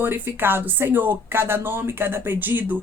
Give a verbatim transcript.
glorificado. Senhor, cada nome, cada pedido